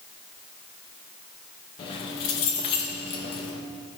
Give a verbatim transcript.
(no speech)